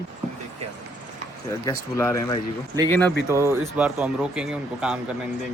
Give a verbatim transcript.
Guest बुला रहे हैं भाई जी को, लेकिन अभी तो इस बार तो हम रोकेंगे, उनको काम करने नहीं देंगे।